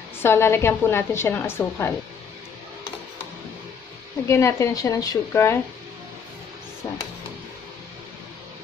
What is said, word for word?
So, lalagyan po natin siya ng asukal. Lagyan natin siya ng sugar. So,